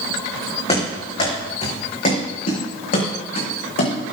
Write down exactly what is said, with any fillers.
(no speech)